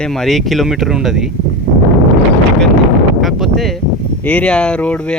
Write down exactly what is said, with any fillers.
మరీ కిలోమీటర్ ఉండదు చికెన్, కాకపోతే ఏరియా రోడ్ వే